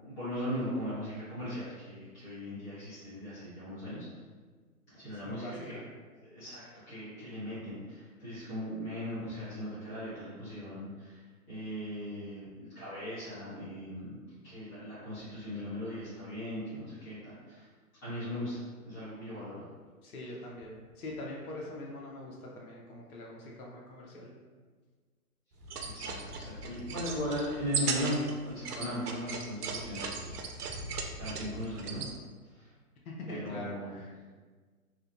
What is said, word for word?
volvemos a lo mismo, como la música comercial que, que hoy en día existe desde hace ya unos años, sino Es la muy música básica. que, exacto, que, que le meten. Entonces, como, men, o sea, se nota que a la letra le pusieron eh, cabeza, eh, que la, la constitución de la melodía está bien, que no sé qué tal. A mí eso me gusta, es algo que yo valoro. Sí, yo también. Sí, también por eso mismo no me gusta también como que la música muy comercial. Exacto, exacto. Y bueno, igual al- en el mundo de la música, al ser tan amplio, ¿no? Tantas opciones, cada quien con lo suyo, ¿no? Claro. Pero,